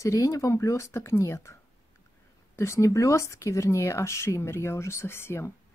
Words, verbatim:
Сиреневым блесток нет. То есть не блестки, вернее, а шиммер я уже совсем.